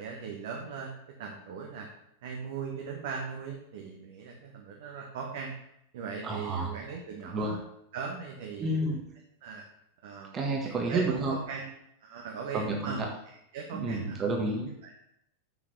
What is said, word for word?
Á thì lớn lên cái tầm tuổi là hai mươi cho đến ba mươi á, thì mình nghĩ là cái tầm tuổi đó rất là khó khăn. Như vậy Ờ, thì quản lý từ nhỏ vâng. sớm đi thì Ừm. là, Các ờm, em sẽ hạn có ý chế thức, đúng bớt khó không? khăn, ờ, rõ Công ràng, nhận, đúng công rồi, nhận. hạn chế khó khăn Ừm, ở tớ ở đồng cái ý. như vậy.